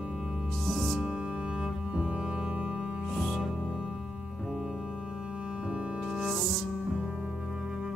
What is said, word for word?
(no speech)